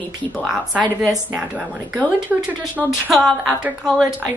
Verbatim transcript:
people outside of this. Now, do I want to go into a traditional job after college? I